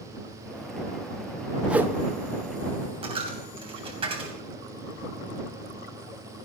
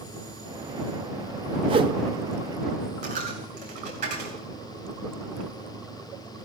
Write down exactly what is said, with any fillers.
(no speech)